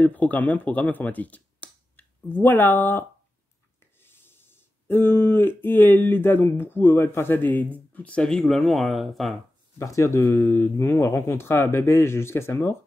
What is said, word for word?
programmer un programme informatique. Voilà. Euh, et elle aida donc beaucoup euh, de passer des, toute sa vie globalement, euh, enfin à partir de, du moment où elle rencontra Babbage jusqu'à sa mort.